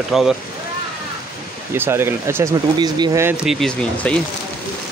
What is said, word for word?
Trouser, ये सारे colour. अच्छा, इसमें टू पीस भी है, थ्री पीस भी हैं, सही है।